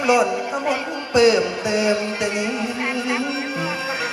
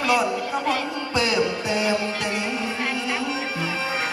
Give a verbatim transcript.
หล่นขมุนเปิ่มเติมเต็ม